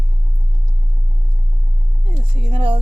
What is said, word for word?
Yes, you know.